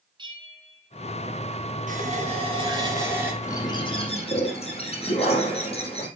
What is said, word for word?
(no speech)